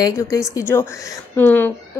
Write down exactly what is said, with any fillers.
है, क्योंकि इसकी जो